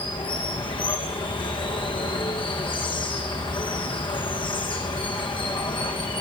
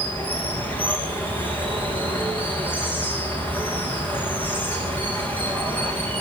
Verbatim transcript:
(no speech)